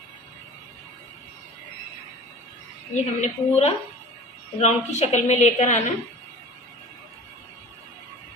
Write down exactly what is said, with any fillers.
ये हमने पूरा राउंड की शक्ल में लेकर आना।